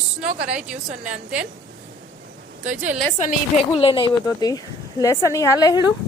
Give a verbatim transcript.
ન કરાય ટ્યુશન ને અંતે તો જે લેસન ઈ ભેગું લઈને આવ્યો તો તી લેસન ઈ હાલે હેડું